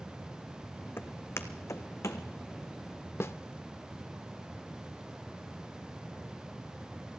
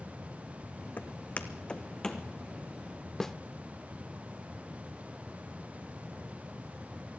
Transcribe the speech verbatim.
(no speech)